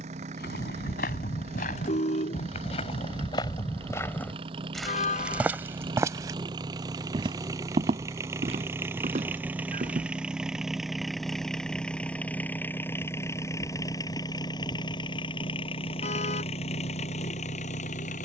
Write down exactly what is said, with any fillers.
(no speech)